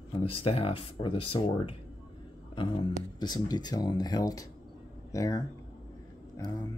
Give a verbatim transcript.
on the staff or the sword. Um, there's some detail on the hilt there. Um,